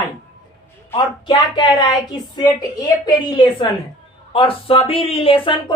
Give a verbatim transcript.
और क्या कह रहा है कि सेट ए पे रिलेशन है और सभी रिलेशन को